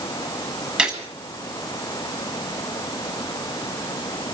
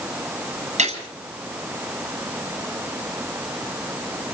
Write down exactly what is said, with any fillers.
(no speech)